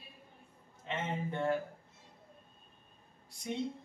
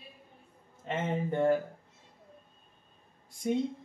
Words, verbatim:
and uh, see